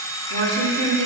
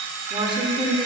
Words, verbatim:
Washington